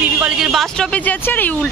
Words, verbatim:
DB কলেজের bus stoppage আছে আর এই